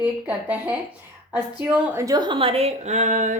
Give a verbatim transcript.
Create करता है। अस्थियों जो हमारे